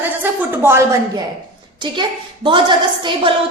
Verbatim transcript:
जैसे फुटबॉल बन गया है, ठीक है, बहुत ज्यादा स्टेबल हो